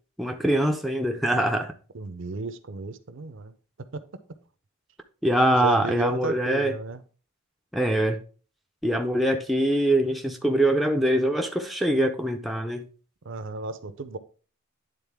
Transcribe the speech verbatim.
Uma criança ainda. Um mês, com um mês também não é. E Já a, e a virou outra coisa, mulher, né? é, e a mulher aqui, a gente descobriu a gravidez. Eu acho que eu cheguei a comentar, né? Aham, nossa, muito bom.